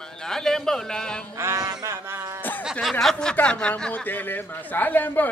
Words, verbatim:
Salembola, ah mama, terapuka mamu tele ma salembola.